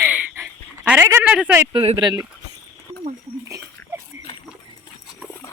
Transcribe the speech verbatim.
ಅರೆಗನ್ನಡ ಸಹ ಇರ್ತದೆ ಇದರಲ್ಲಿ.